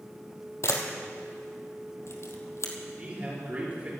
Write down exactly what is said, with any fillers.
He had great faith.